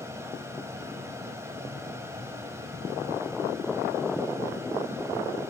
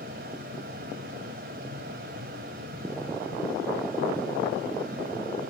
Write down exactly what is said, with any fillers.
(no speech)